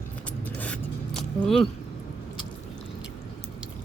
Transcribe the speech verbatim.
อืม